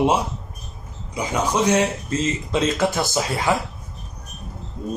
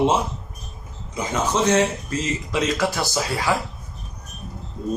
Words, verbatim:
الله راح ناخذها بطريقتها الصحيحة.